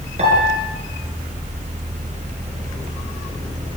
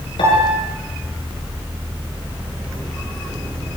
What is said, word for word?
(no speech)